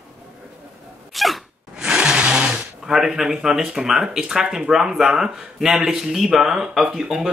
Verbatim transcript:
Hatte ich nämlich noch nicht gemacht. Ich trage den Bronzer nämlich lieber auf die ungesunde